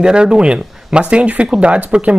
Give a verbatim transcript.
aranduino, mas tenho dificuldades porque